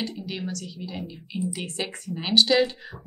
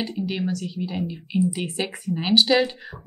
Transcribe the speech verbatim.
indem man sich wieder in die, in D sechs hineinstellt